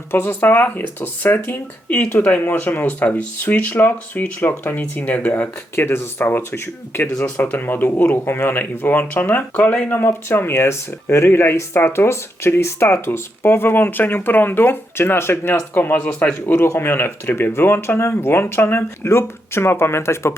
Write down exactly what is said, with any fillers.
Pozostała jest to setting i tutaj możemy ustawić switch lock. Switch lock to nic innego jak kiedy zostało coś, kiedy został ten moduł uruchomiony i wyłączony. Kolejną opcją jest relay status, czyli status po wyłączeniu prądu, czy nasze gniazdko ma zostać uruchomione w trybie wyłączonym, włączonym lub czy ma pamiętać po